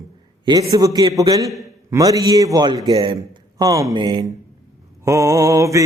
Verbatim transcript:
இயேசுவுக்கே புகழ். மரியே வாழ்க. ஆமென். ஆவே